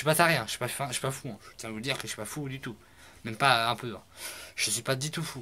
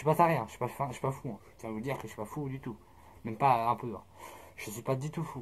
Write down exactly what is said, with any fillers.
suis pas taré, hein. je suis pas, je suis pas fou. Hein. Je tiens à vous dire que je suis pas fou du tout. Même pas un peu. Hein. Je suis pas du tout fou.